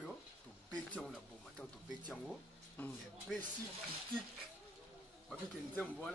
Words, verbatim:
Yo, to bétion la bombe, attends, to bétion, et béci critique. Parce que nous sommes